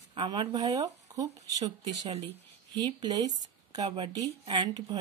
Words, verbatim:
আমার ভাইও খুব শক্তিশালী। He plays kabaddi and